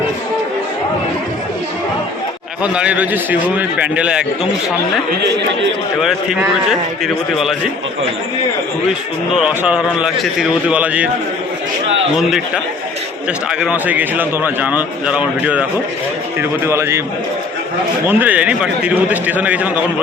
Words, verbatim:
এখন দাঁড়িয়ে রয়েছে শ্রীভূমির প্যান্ডেলে একদম সামনে। এবারে থিম করেছে তিরুপতি বালাজি। খুবই সুন্দর, অসাধারণ লাগছে তিরুপতি বালাজির মন্দিরটা। জাস্ট আগের মাসে গেছিলাম, তোমরা জানো যারা আমার ভিডিও দেখো। তিরুপতি বালাজি মন্দিরে যাইনি, বাট তিরুপতি স্টেশনে গেছিলাম, তখন